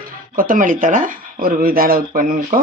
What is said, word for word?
கொத்தமல்லி தழை ஒரு இது அளவுக்கு பண்ணியிருக்கோம்.